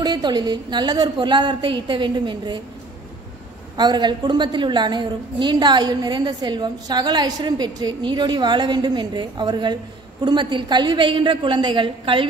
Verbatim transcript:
தொழிலில் நல்லதொரு பொருளாதாரத்தை ஈட்ட வேண்டும் என்று அவர்கள் குடும்பத்தில் உள்ள அனைவரும் நீண்ட ஆயுள், நிறைந்த செல்வம், சகல ஐஸ்வர்யம் பெற்று நீரோடி வாழ வேண்டும் என்று அவர்கள் குடும்பத்தில் கல்வி பயிகின்ற குழந்தைகள் கல்வி